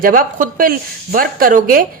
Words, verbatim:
जब आप खुद पे वर्क करोगे